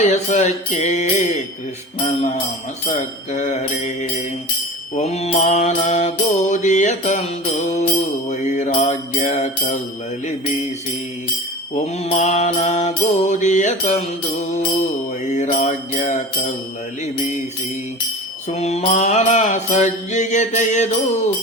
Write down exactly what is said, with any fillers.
ಸಖೆ ಕೃಷ್ಣನಾಮ ಸಕ್ಕರೆ ಒಮ್ಮಾನ ಗೋಧಿಯ ತಂದು ವೈರಾಗ್ಯ ಕಲ್ಲಲಿ ಬೀಸಿ ಒಮ್ಮಾನ ಗೋಧಿಯ ತಂದು ವೈರಾಗ್ಯ ಕಲ್ಲಲಿ ಬೀಸಿ ಸುಮ್ಮಾನ ಸಜ್ಜಿಗೆ ತೆಗೆದು